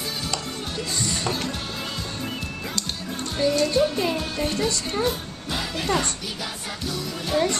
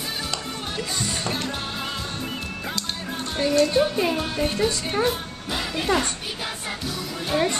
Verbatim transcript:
A little game, there's this cat. It does. There's